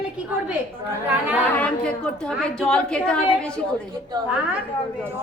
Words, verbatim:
কি করবে? প্রাণায়াম করতে হবে, জল খেতে হবে বেশি করে।